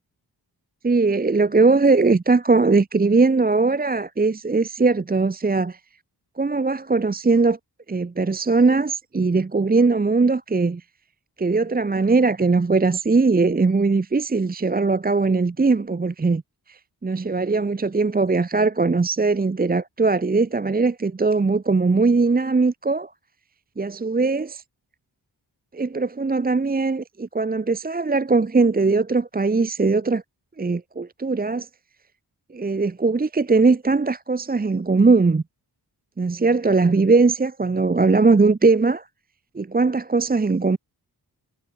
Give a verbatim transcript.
Sí, lo que vos de- estás co- describiendo ahora es, es cierto, o sea, cómo vas conociendo eh, personas y descubriendo mundos que, que de otra manera que no fuera así, eh, es muy difícil llevarlo a cabo en el tiempo, porque nos llevaría mucho tiempo viajar, conocer, interactuar, y de esta manera es que todo muy como muy dinámico y a su vez es profundo también, y cuando empezás a hablar con gente de otros países, de otras eh, culturas, eh, descubrís que tenés tantas cosas en común, ¿no es cierto? Las vivencias cuando hablamos de un tema y cuántas cosas en común.